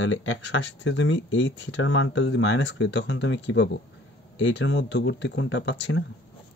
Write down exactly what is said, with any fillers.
তাহলে একশো আশি থেকে তুমি এই থিটার মানটা যদি মাইনাস করি তখন তুমি কি পাবো, এইটার মধ্যবর্তী কোণটা পাচ্ছি না,